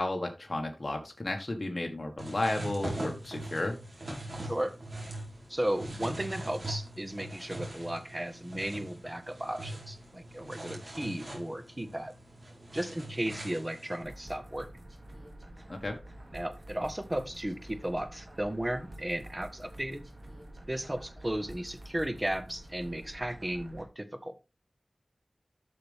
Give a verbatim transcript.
how electronic locks can actually be made more reliable or secure? Sure. So one thing that helps is making sure that the lock has manual backup options, like a regular key or a keypad, just in case the electronics stop working. Okay. Now, it also helps to keep the lock's firmware and apps updated. This helps close any security gaps and makes hacking more difficult.